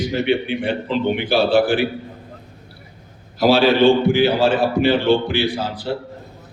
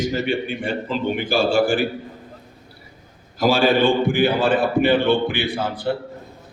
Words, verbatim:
इसमें भी अपनी महत्वपूर्ण भूमिका अदा करी। हमारे लोकप्रिय हमारे अपने और लोकप्रिय सांसद